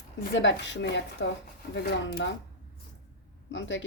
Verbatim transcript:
Zobaczmy, jak to wygląda. Mam tu jakieś